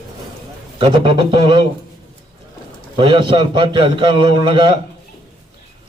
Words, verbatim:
గత ప్రభుత్వంలో వైఎస్ఆర్ పార్టీ అధికారంలో ఉండగా